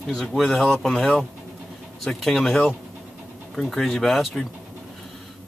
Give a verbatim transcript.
He's like, way the hell up on the hill? It's like king on the hill. Pretty crazy bastard.